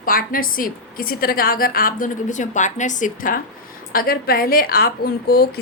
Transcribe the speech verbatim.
partnership, किसी तरह का अगर आप दोनों के बीच में पार्टनरशिप था, अगर पहले आप उनको